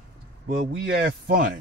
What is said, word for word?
but we have fun.